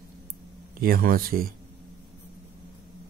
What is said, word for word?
यहाँ से